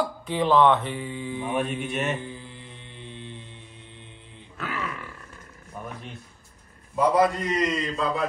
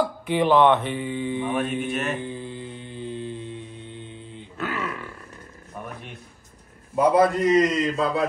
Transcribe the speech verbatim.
इलाही बाबा जी की जय। बाबा जी बाबा जी बाबा